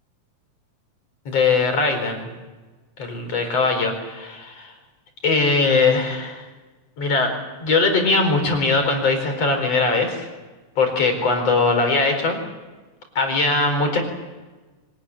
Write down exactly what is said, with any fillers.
de Raiden, el de caballo. Eh, Mira, yo le tenía mucho miedo cuando hice esto la primera vez, porque cuando lo había hecho, había muchas...